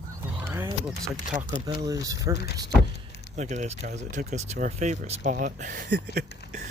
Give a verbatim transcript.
Alright, looks like Taco Bell is first. Look at this, guys. It took us to our favorite spot.